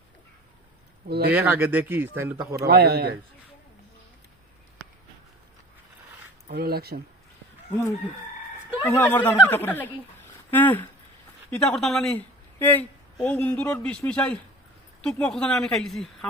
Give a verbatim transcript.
দেখ আগে দেখিস তাইলে তো খরা বাজে যাইস ভালো লাগছে আমার দাম কিতা করে হ্যাঁ ইতা করতাম না নি এই ও উন্দুরর বিষ মিশাই তুক মখজানে আমি খাইলিছি